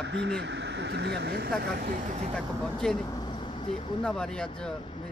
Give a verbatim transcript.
ਪੰਜਾਬੀ ਨੇ ਉਹ ਕਿੰਨੀਆਂ ਮਿਹਨਤਾਂ ਕਰਕੇ ਕਿੱਥੇ ਤੱਕ ਪਹੁੰਚੇ ਨੇ ਤੇ ਉਹਨਾਂ ਬਾਰੇ ਅੱਜ